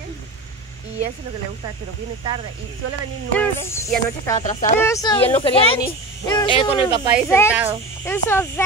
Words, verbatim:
Y eso es lo que le gusta, pero viene tarde. Y suele venir nueve y anoche estaba atrasado. Y él no quería venir. Él con el papá ahí sentado.